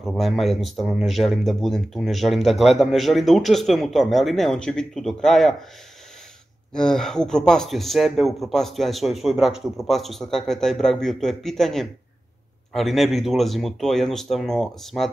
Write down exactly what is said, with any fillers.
problema, jednostavno ne želim da budem tu, ne želim da gledam, ne želim da učestvujem u tome, ali ne, on će biti tu do kraja. Upropastio sebe, upropastio aj svoj, svoj brak što je upropastio, sad kakav je taj brak bio, to je pitanje, ali ne bih da ulazim u to, jednostavno smatram